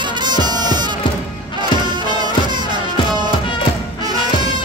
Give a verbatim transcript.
(no speech)